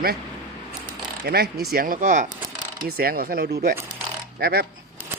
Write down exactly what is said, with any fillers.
เห็นไหมเห็นไหมมีเสียงแล้วก็มีแสงออกให้เราดูด้วยแป๊บ